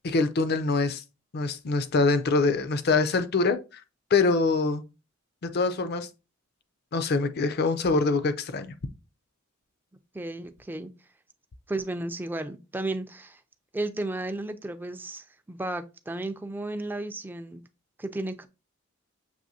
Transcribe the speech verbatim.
y que el túnel no es, no es, no está dentro de, no está a esa altura, pero de todas formas, no sé, me dejó un sabor de boca extraño. Ok, ok. Pues bueno, es igual. También el tema de la lectura, pues va también como en la visión que tiene